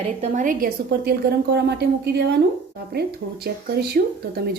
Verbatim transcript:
ત્યારે તમારે ગેસ ઉપર તેલ ગરમ કરવા માટે મૂકી દેવાનું. તો આપણે થોડું ચેક કરીશું. તો તમે